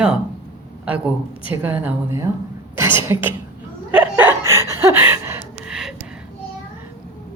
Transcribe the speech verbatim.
아이고 제가 나오네요. 다시 할게요.